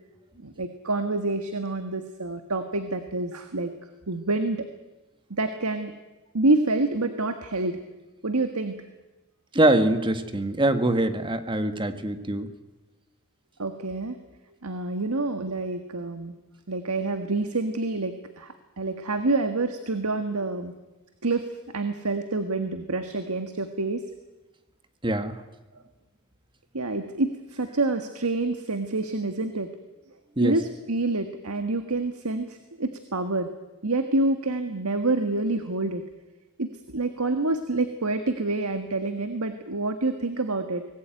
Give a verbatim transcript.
like conversation on this uh, topic that is like wind that can be felt but not held. What do you think? Yeah, interesting. Yeah, go ahead. I, I will catch with you. Okay. Uh, you know, like um, like I have recently like ha- like have you ever stood on the cliff and felt the wind brush against your face? Yeah. Yeah, it's it's such a strange sensation, isn't it? You Yes. just feel it and you can sense its power, yet you can never really hold it. It's like almost like poetic way I'm telling it, but what do you think about it?